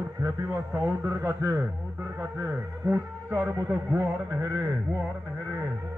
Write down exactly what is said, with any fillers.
ফেপিমা সাউন্ডের কাছে কুত্তার মতো গুহার হেরে গুহার হেরে